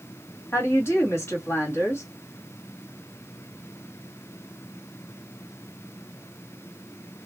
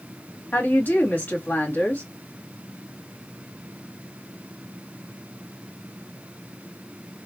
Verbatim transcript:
How do you do, Mister Flanders?